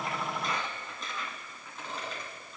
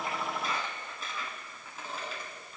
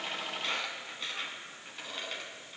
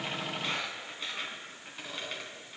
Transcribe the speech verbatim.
(no speech)